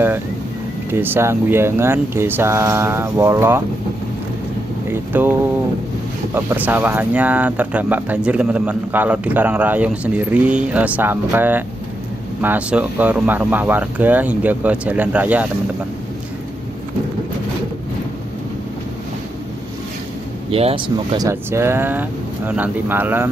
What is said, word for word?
Desa Nguyengan, Desa Wolo itu persawahannya terdampak banjir teman-teman. Kalau di Karangrayong sendiri eh, sampai masuk ke rumah-rumah warga hingga ke jalan raya teman-teman. Ya semoga saja eh, nanti malam